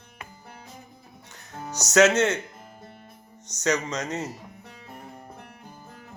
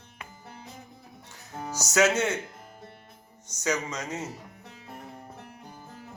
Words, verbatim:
Seni sevmenin